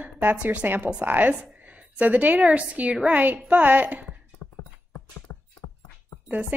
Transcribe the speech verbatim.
That's your sample size. So the data are skewed right, but the